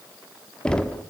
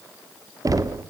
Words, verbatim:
(no speech)